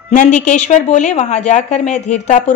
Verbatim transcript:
नंदिकेश्वर बोले, वहां जाकर मैं धीरतापूर्वक